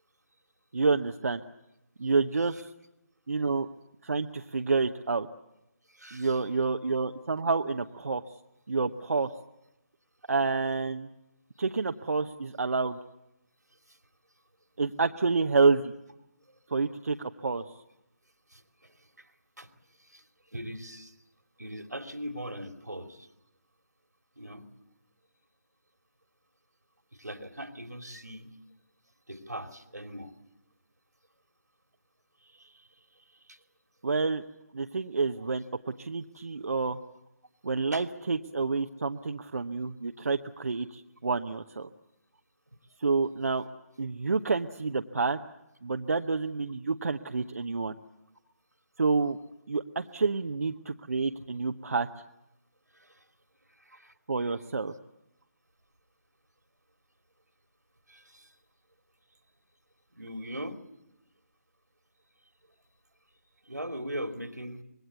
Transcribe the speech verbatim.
You understand? You're just, you know, trying to figure it out. You're you're you're somehow in a pause. You're paused, and taking a pause is allowed. It's actually healthy for you to take a pause. It is it is actually more than a pause. You know, it's like I can't even see the path anymore. Well, the thing is, when opportunity or when life takes away something from you, you try to create one yourself. So now you can see the path, but that doesn't mean you can create a new one. So you actually need to create a new path for yourself. You you know, you have a way of making